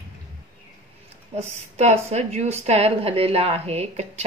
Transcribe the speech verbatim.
मस्त असं ज्यूस तयार झालेला आहे कच्च्या